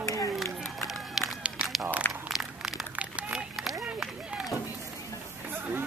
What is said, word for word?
Oh.